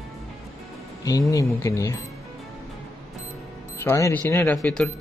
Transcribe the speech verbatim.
Ini mungkin ya. Soalnya di sini ada fitur